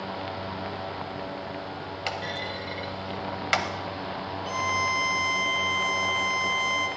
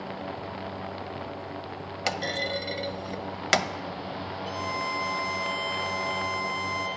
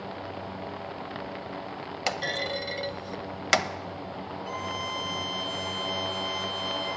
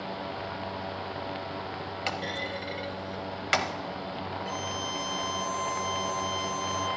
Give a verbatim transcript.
(no speech)